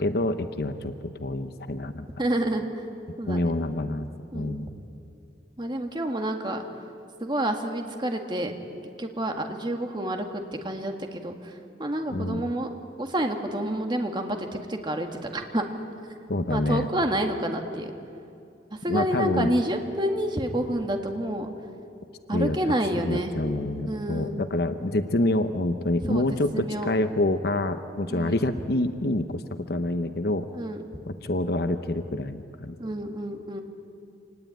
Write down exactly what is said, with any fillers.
けど、駅はちょっと遠いしな。なんかそうだね。微妙なバランス。うん。うん。まあでも今日もなんか、すごい遊び疲れて、結局はあじゅうごふん歩くって感じだったけど、まあなんか子供うん。も、ごさいの子供もでも頑張ってテクテク歩いてたから、そうまあ遠くだね。はないのかなっていう。さすまあがになんか多分、にじゅっぷん、にじゅうごふんだともうきついよ、歩けないよきつくなっちゃうね。もんね。うそう。だん。から、絶妙、本当に。そう、もうちょっと近絶妙。い方が、もちろんありが、いい、いいに越したことはないんだけど、うん。まあ、ちょうど歩けるくらいの感じ。うんうんうん。